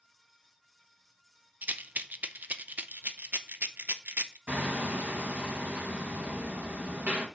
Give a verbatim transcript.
(no speech)